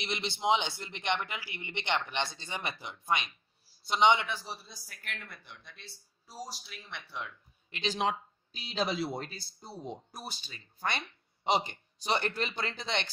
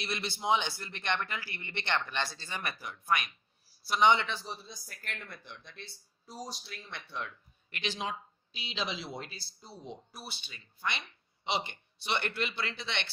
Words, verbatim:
will be small, S will be capital, T will be capital, as it is a method. Fine. So now let us go through the second method, that is two string method. It is not T W O, it is two O, two string. Fine. Okay. So it will print the